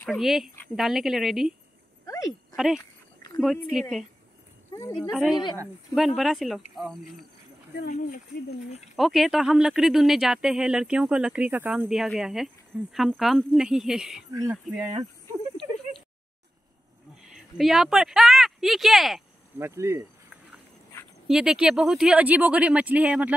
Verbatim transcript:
और ये डालने के लिए रेडी। अरे बहुत स्लिप है। अरे बन बड़ा सी लो। ओके तो हम लकड़ी ढूंढने जाते हैं। लड़कियों को लकड़ी का काम दिया गया है, हम काम नहीं है। यहाँ पर आ, ये क्या है? मछली। ये देखिए बहुत ही अजीबोगरीब मछली है। मतलब